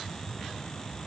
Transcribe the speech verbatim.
(no speech)